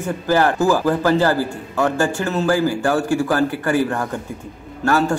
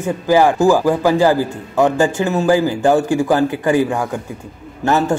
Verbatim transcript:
से प्यार हुआ वह पंजाबी थी और दक्षिण मुंबई में दाऊद की दुकान के करीब रहा करती थी। नाम था